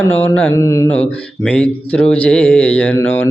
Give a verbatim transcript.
నన్ను మిత్రుజేయను